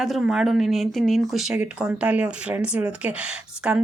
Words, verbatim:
ಆದರೂ ಮಾಡು, ನೀನು ಹೆಂಡ್ತಿ ನೀನು ಖುಷಿಯಾಗಿ ಇಟ್ಕೊ ಅಂತ ಅಲ್ಲಿ ಅವ್ರ ಫ್ರೆಂಡ್ಸ್ ಹೇಳೋದಕ್ಕೆ ಸ್ಕಂದ